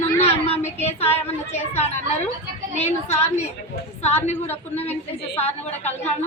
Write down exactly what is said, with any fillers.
అమ్మ మీకు ఏ సాయం చేస్తానన్నారు. నేను సార్ని సార్ని కూడా పున్న వెంకటేశ్వర సార్ని కూడా కలిసాను.